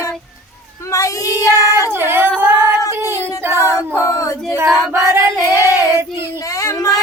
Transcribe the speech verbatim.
मैया जे होती तो खोज खबर लेती।